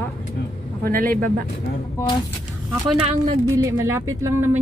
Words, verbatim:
Ako na lang ibaba. Tapos, ako na ang nagbili. Malapit lang naman